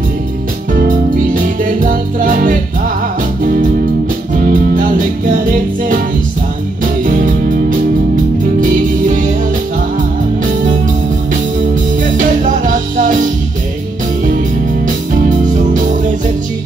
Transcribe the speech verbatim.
figli dell'altra metà, dalle carezze distanti, ricchi di realtà. Che bella razza accidenti, sono un esercito